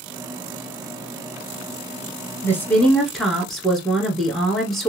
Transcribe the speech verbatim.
The spinning of tops was one of the all-absorbing